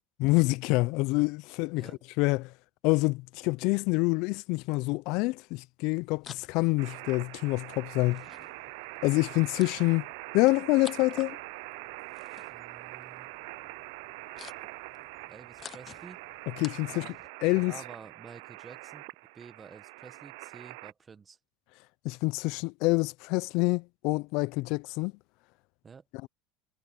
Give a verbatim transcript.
Musiker, also es fällt mir gerade schwer. Aber so, ich glaube, Jason Derulo ist nicht mal so alt. Ich glaube, das kann nicht der King of Pop sein. Also ich bin zwischen. Ja, nochmal der zweite. Elvis Presley. Okay, ich bin zwischen Elvis. A war Michael Jackson, B war Elvis Presley, C war Prince. Ich bin zwischen Elvis Presley und Michael Jackson. Ja. Ja.